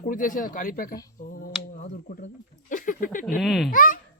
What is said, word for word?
ಕುಡಿದೇಶ ಕಾಳಿ ಪ್ಯಾಕ ಓ ಯಾವ್ದು ಕೊಟ್ರದು ಹ್ಮ್